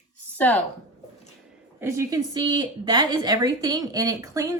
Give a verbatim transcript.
So as you can see, that is everything, and it cleans